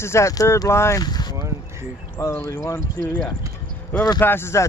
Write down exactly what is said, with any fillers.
This is that third line. One, two. Probably one, two, yeah. Whoever passes that